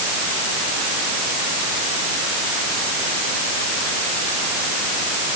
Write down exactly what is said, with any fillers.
(no speech)